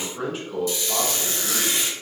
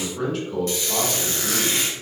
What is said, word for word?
The French Coast possibly